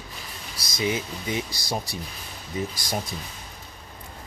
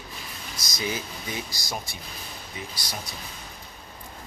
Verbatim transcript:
c'est des centimes, des centimes.